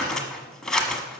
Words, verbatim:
(no speech)